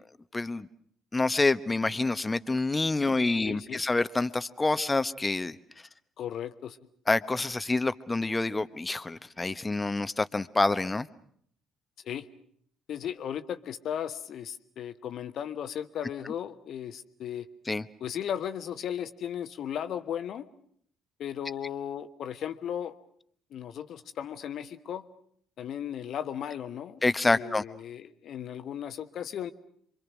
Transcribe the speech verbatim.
Pues, no sé, me imagino, se mete un niño y Sí, sí, empieza a ver tantas cosas que correcto, sí. hay cosas así es lo donde yo digo: "Híjole, pues, ahí sí no no está tan padre", ¿no? Sí, sí, sí, ahorita que estás, este, comentando acerca de Ujú. eso, este, Sí, pues sí, las redes sociales tienen su lado bueno, pero, por ejemplo, nosotros que estamos en México, también el lado malo, ¿no? exacto. Que en algunas ocasiones